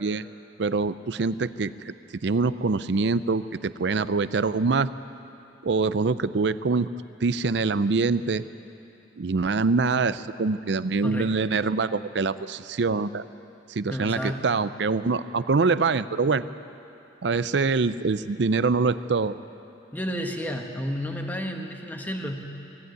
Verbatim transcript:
pie, pero tú sientes que, que, que tienes unos conocimientos que te pueden aprovechar aún más, o de pronto que tú ves como injusticia en el ambiente y no hagan nada, eso como que también le enerva como que la posición, la situación Exacto. en la que está, aunque uno, aunque uno le paguen, pero bueno, a veces el, el dinero no lo es todo. Yo le decía, aunque no me paguen, dejen hacerlo.